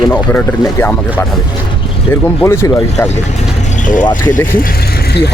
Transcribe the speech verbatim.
কোনো অপারেটর নাকি আমাকে পাঠাবে এরকম বলেছিল আর কি কালকে। তো আজকে দেখি